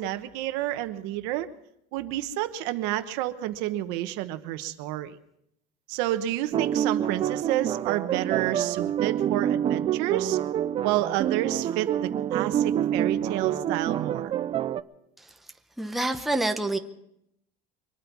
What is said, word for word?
navigator and leader would be such a natural continuation of her story. So, do you think some princesses are better suited for adventures, while others fit the classic fairy tale style more? Definitely.